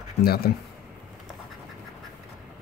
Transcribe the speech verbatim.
Nothing.